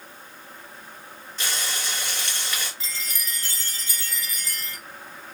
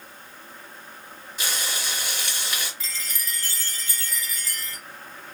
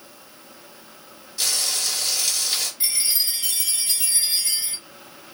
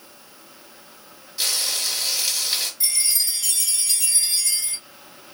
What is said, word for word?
(no speech)